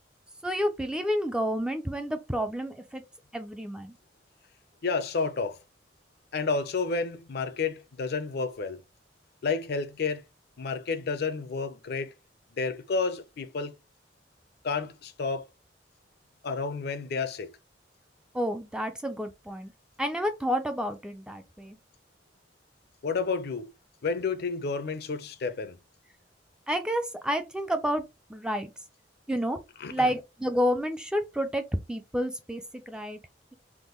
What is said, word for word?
So you believe in government when the problem affects everyone. Yeah, sort of. And also when market doesn't work well. Like healthcare, market doesn't work great there because people can't stop around when they are sick. Oh, that's a good point. I never thought about it that way. What about you? When do you think government should step in? I guess I think about rights. You know, like the government should protect people's basic right,